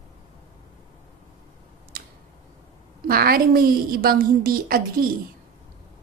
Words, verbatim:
Maaring may ibang hindi agree.